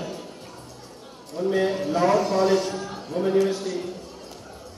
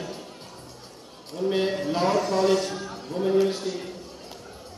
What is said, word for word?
उनमें Lahore college, women university,